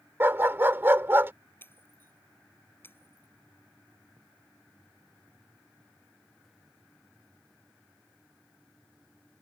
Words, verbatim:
(no speech)